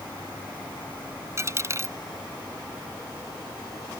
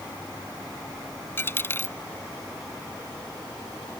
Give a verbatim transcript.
(no speech)